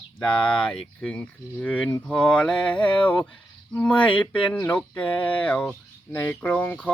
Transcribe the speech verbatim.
ได้ครึ่งคืนพอแล้วไม่เป็นนกแก้วในกรงคอ